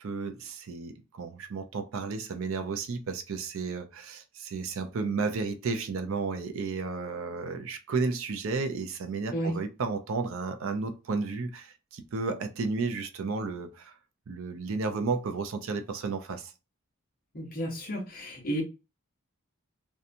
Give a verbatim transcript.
peu, c'est quand je m'entends parler, ça m'énerve aussi parce que c'est, heu, c'est c'est un peu ma vérité finalement et et heu, je connais le sujet et ça m'énerve qu'on Oui. veuille pas entendre un un autre point de vue qui peut atténuer justement le le l'énervement que peuvent ressentir les personnes en face. Bien sûr et